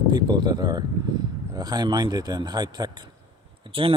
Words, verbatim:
people that are uh, high-minded and high-tech.